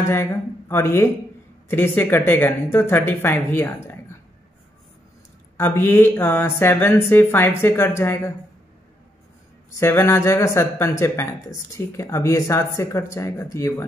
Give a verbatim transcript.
आ जाएगा और ये थ्री से कटेगा नहीं तो थर्टी फाइव ही आ जाएगा। अब ये सेवन से फाइव से कट जाएगा, सेवन आ जाएगा, सात पंचे पैंतीस, ठीक है। अब ये सात से कट जाएगा तो ये वन